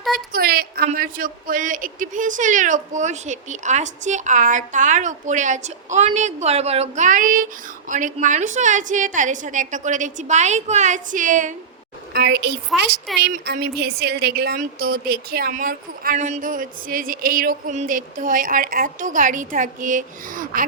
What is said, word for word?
হঠাৎ করে আমার চোখ পড়লো একটি ভেসেলের ওপর। সেটি আসছে আর তার ওপরে আছে অনেক বড় বড় গাড়ি, অনেক মানুষও আছে, তাদের সাথে একটা করে দেখছি বাইকও আছে। আর এই ফার্স্ট টাইম আমি ভেসেল দেখলাম, তো দেখে আমার খুব আনন্দ হচ্ছে যে এই রকম দেখতে হয় আর এত গাড়ি থাকে। আর